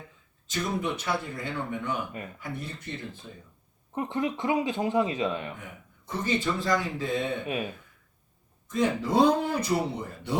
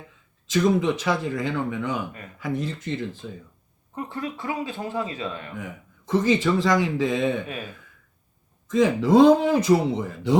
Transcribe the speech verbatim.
지금도 차지를 해놓으면은 네. 한 일주일은 써요. 그, 그, 그런 게 정상이잖아요. 네. 그게 정상인데 네. 그냥 너무 좋은 거예요. 너무